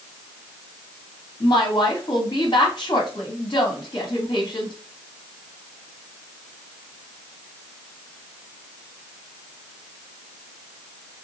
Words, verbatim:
My wife will be back shortly. Don't get impatient.